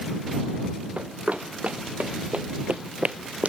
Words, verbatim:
(no speech)